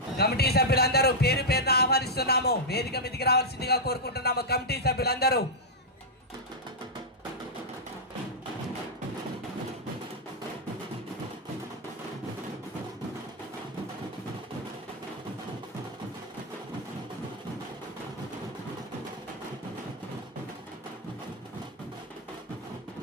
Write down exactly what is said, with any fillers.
Committee సభ్యులందరూ పేరు పేరున ఆహ్వానిస్తున్నాము. వేదిక మీదకి రావాల్సిందిగా కోరుకుంటున్నాము. కమిటీ సభ్యులందరూ